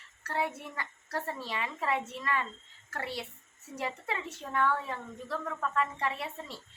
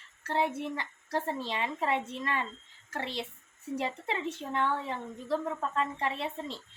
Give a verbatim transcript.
Kerajina, kesenian kerajinan, keris, senjata tradisional yang juga merupakan karya seni.